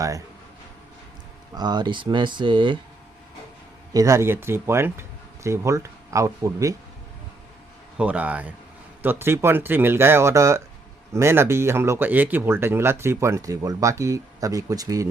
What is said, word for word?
है और इसमें से इधर ये three point three volt output भी हो रहा है। तो थ्री पॉइंट थ्री मिल गए और मेन अभी हम लोग को एक ही वोल्टेज मिला थ्री पॉइंट थ्री वोल्ट, बाकी अभी कुछ भी